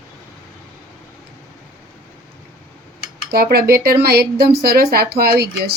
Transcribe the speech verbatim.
તો આપણા બેટરમાં એકદમ સરસ આથો આવી ગયો છે।